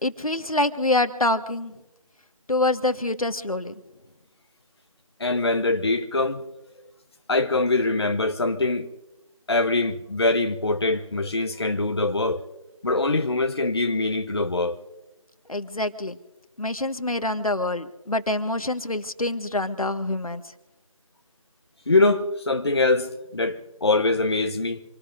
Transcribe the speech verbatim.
It feels like we are talking towards the future slowly. And when the date come, I come with remember something every very important. Machines can do the work, but only humans can give meaning to the work. Exactly. Machines may run the world, but emotions will still run the humans. You know something else that always amazed me?